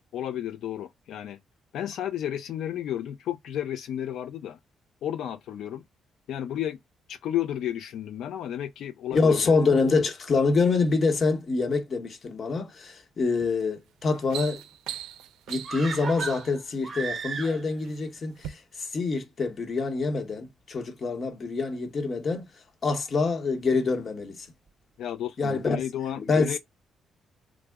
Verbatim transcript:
Olabilir, doğru. Yani ben sadece resimlerini gördüm. Çok güzel resimleri vardı da. Oradan hatırlıyorum. Yani buraya çıkılıyordur diye düşündüm ben ama demek ki Ya olabilir son yani. dönemde çıktıklarını görmedim. Bir de sen yemek demiştin bana. Ee, Tatvan'a gittiğin zaman zaten Siirt'e yakın bir yerden gideceksin. Siirt'te büryan yemeden, çocuklarına büryan yedirmeden asla e, geri dönmemelisin. Ya dostum, Yani ben Güneydoğu, ben Güney,